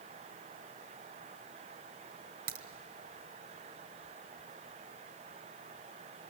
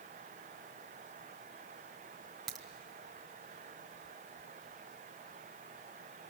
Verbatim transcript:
(no speech)